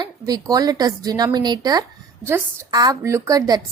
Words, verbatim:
we call it as denominator. Just have look at that